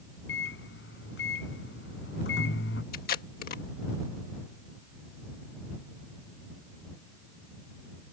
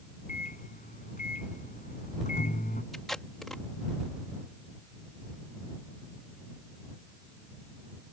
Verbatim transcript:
(no speech)